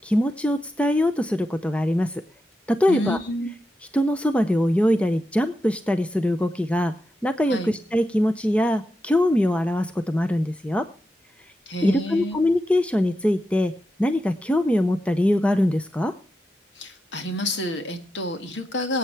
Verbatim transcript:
気持ちを伝えようとすることがあります。う例えば、ーん。人のそばで泳いだりジャンプしたりする動きが仲良はい。くしたい気持ちや興味を表すこともあるんですよ。へイルカのコえ。ミュニケーションについて何か興味を持った理由があるんですか？あります。えっと、イルカが